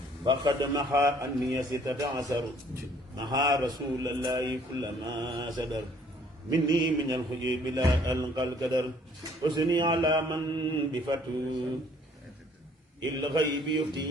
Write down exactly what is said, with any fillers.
فقد محى أني ستة عشر محى رسول الله كلما صدر مني من الخجي بلا ألقى القدر حسني على من بفتو الغيب يفتي